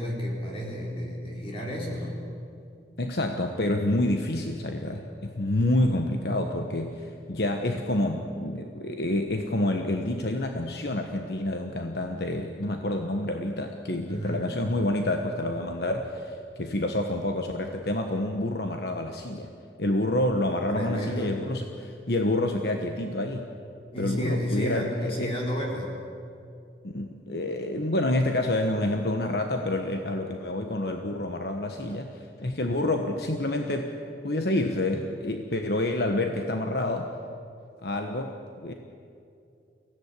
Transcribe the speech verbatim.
de que pare de, de- de girar eso, ¿no? Exacto, pero es muy difícil salir de ahí. Es muy complicado porque ya es como, eh, es como el, el dicho, hay una canción argentina de un cantante, no me acuerdo el nombre ahorita, que pero la canción es muy bonita, después te la voy a mandar, que filosofa un poco sobre este tema, como un burro amarrado a la silla. El burro lo amarraron a una silla y el Tremendo. burro se, y el burro se queda quietito ahí. Y Pero el sigue, burro y sigue, pudiera, da- y sigue dando eh, vueltas. eh, bueno, en este caso es un ejemplo de una rata, pero el- a lo que me voy con lo del burro amarrado a la silla, es que el burro simplemente pudiese irse, eh, pero él al ver que está amarrado a algo, eh,